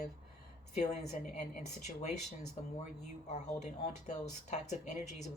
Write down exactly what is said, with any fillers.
feelings and, and, and situations, the more you are holding on to those types of energies